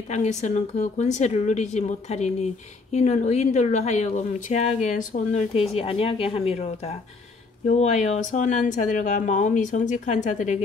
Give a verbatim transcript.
땅에서는 그 권세를 누리지 못하리니 이는 의인들로 하여금 죄악의 손을 대지 아니하게 함이로다. 여호와여 선한 자들과 마음이 정직한 자들에게